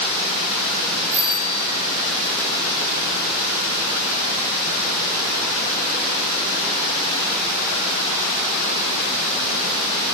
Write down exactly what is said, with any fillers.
(no speech)